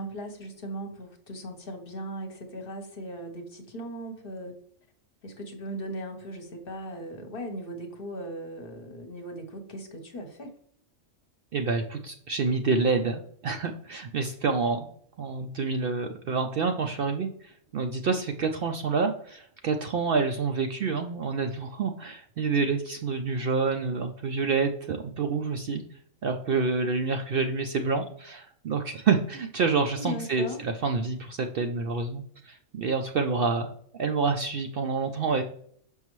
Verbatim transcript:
en place justement pour te sentir bien, et cetera, c'est, heu, des petites lampes, heu? Est-ce que tu peux me donner un peu, je sais pas, heu, ouais, niveau déco, heu, niveau déco, qu'est-ce que tu as fait? Et bah, écoute, j'ai mis des L-E-D, mais c'était en en deux mille, heu, vingt et un quand je suis arrivé. Donc dis-toi, ça fait quatre ans, elles sont là. quatre ans, elles ont vécu, hein, honnêtement. Il y a des L-E-D qui sont devenues jaunes, heu, un peu violettes, un peu rouges aussi, alors que la lumière que j'allumais, c'est blanc. Donc tu vois, genre, je sens que c'est c'est D'accord. la fin de vie pour cette L-E-D malheureusement. Mais en tout cas, elle m'aura elle m'aura suivi pendant longtemps, ouais.